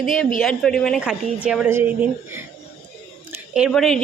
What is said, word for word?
দিয়ে বিরাট পরিমাণে খাটিয়েছি আমরা সেই দিন। এরপরে